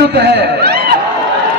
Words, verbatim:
है।